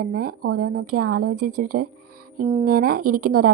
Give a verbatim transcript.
എന്ന് ഓരോന്നൊക്കെ ആലോചിച്ചിട്ട് ഇങ്ങനെ ഇരിക്കുന്ന ഒരാൾ